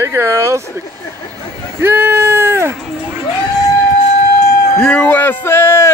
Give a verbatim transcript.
Hey girls. Yeah. U S A.